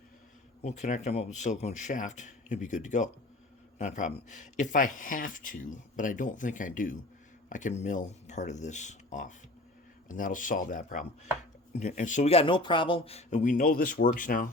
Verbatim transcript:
We'll connect them up with silicone shaft. It'll be good to go. Not a problem. If I have to, but I don't think I do, I can mill part of this off. And that'll solve that problem. And so we got no problem. And we know this works now.